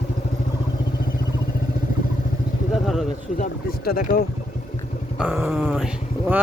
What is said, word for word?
সুজা ধরো, সুজার ডিসটা দেখো।